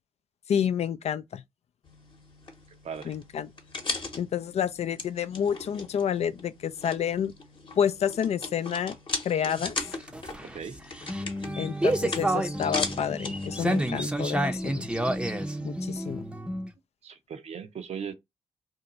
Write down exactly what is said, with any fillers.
Sí, me encanta. Qué Me padre. encanta. Entonces, la serie tiene mucho, mucho ballet de que salen puestas en escena creadas. Okey. Entonces, Music eso volume. estaba padre. Eso me Sending the encantó de la sunshine serie. into your ears. Muchísimo. Superbién, pues, oye